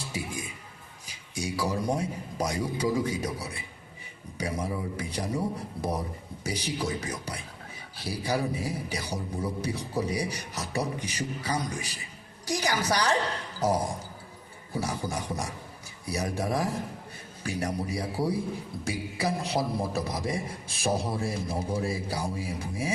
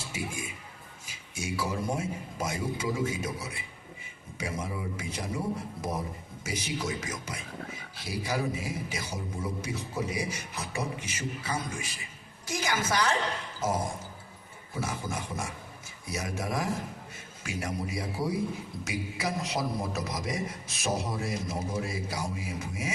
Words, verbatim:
দিয়ে এই কর্মই বায়ু প্ৰদূষিত কৰে। বেমাৰৰ বীজাণু বৰ বেছিকৈ বিয়পায়। সেইকাৰণে দেশৰ মুৰব্বীসকলে হাতত কিছু কাম লৈছে। কি কাম ছাৰ? অঁ শুনা শুনা শুনা ইয়াৰ দ্বাৰা বিনামূলীয়াকৈ বিজ্ঞানসন্মতভাৱে চহৰে নগৰে গাঁৱে ভূঞে